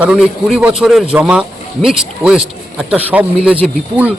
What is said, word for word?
কারণ এই কুড়ি বছরের জমা মিক্সড ওয়েস্ট একটা সব মিলে যে বিপুল